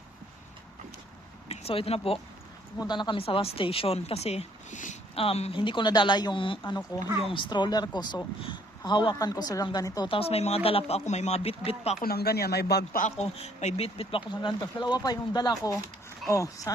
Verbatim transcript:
So ito na po, pupunta na kami sa bus station kasi um, hindi ko nadala yung ano ko, yung stroller ko. So hawakan ko silang ganito. Tapos may mga dala pa ako, may mga bit-bit pa ako ng ganyan, may bag pa ako, may bit-bit pa ako ng ganito. Dalawa pa yung dala ko. Oh,